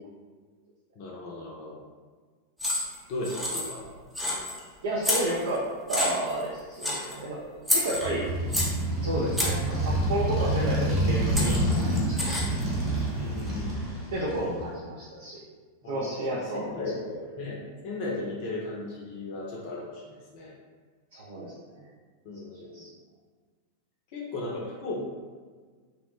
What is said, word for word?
なるほどなるほど。どうですか？いや、すごい良かったですよね。結構やっぱりそうですね。札幌とか仙台のゲームにってところも感じましたし、それは知り合った仙台とね、仙台と似てる感じはちょっとあるかもしれないですね。そうですね。うん、そうです。結構なんか福岡